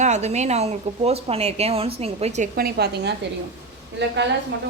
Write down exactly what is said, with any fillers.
அதுவுமே நான் உங்களுக்கு போஸ்ட் பண்ணியிருக்கேன். ஒன்ஸ் நீங்கள் போய் செக் பண்ணி பார்த்தீங்கன்னா தெரியும். இதில் கலர்ஸ் மட்டும்